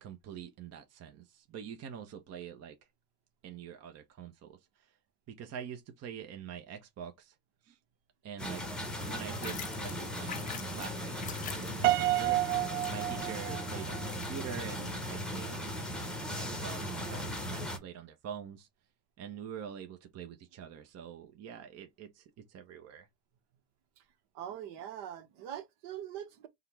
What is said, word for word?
complete in that sense. But you can also play it like in your other consoles, because I used to play it in my Xbox, and like when I played it my teacher played on the computer and I played on their phones, and we were all able to play with each other. So yeah, it, it's it's everywhere. Oh yeah, like the like